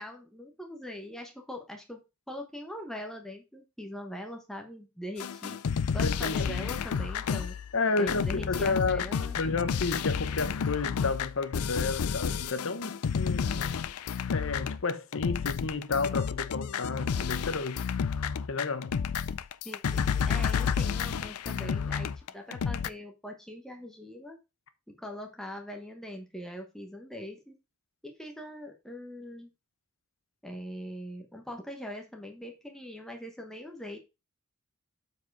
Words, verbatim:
Eu nunca usei. Acho que eu, colo- acho que eu coloquei uma vela dentro. Fiz uma vela, sabe? Derreti. Gosto de fazer vela também, então. É, eu já, eu derreti a já, vela. eu já fiz, já comprei as coisas e tal, pra fazer dela e tal. Tem até um, um é, tipo essência e tal, pra poder colocar, fica bem cheiroso. É legal. Sim. É, eu tenho alguns também. Aí, tipo, dá pra fazer o potinho de argila e colocar a velinha dentro. E aí eu fiz um desses. E fiz um, um, é, um porta-joias também, bem pequenininho, mas esse eu nem usei.